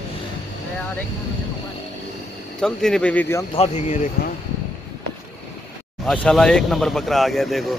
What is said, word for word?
चलती नहीं पे वीडियो हम था थी देखा। माशाल्लाह एक नंबर बकरा आ गया देखो।